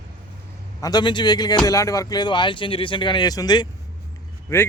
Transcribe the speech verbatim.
అంతకుమించి వెహికల్కి అయితే ఎలాంటి వర్క్ లేదు. ఆయిల్ చేంజ్ రీసెంట్గానే చేసింది. వెహికల్